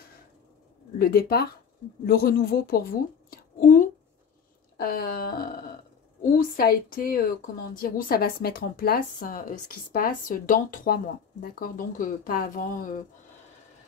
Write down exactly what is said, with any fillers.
le départ, le renouveau pour vous, ou, euh, ou ça a été, euh, comment dire, où ça va se mettre en place, euh, ce qui se passe dans trois mois, d'accord? Donc, euh, pas avant... Euh,